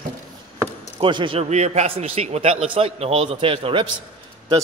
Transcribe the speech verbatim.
Of course, here's your rear passenger seat, what that looks like. No holes, no tears, no rips.